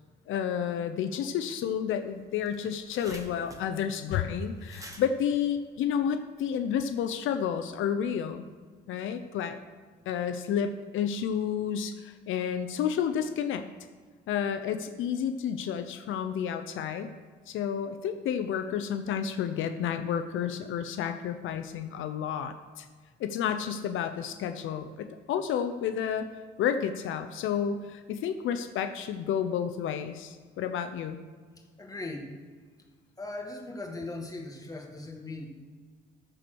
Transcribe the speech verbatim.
Uh, they just assume that they're just chilling while others grind. But the, you know what? The invisible struggles are real, right? Like uh, slip issues and social disconnect. Uh, it's easy to judge from the outside. So I think day workers sometimes forget night workers are sacrificing a lot. It's not just about the schedule, but also with the work itself. So I think respect should go both ways. What about you? Agreed. Uh, just because they don't see the stress doesn't mean